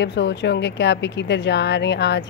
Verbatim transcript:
अब सोच रहे होंगे कि आप किधर जा रहे हैं, आज